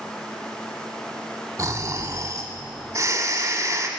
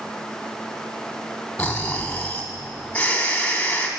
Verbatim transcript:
(no speech)